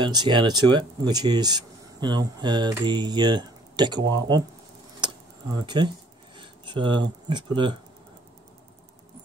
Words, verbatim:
Sienna to it, which is, you know, uh, the uh, Deco Art one. Okay, so just put a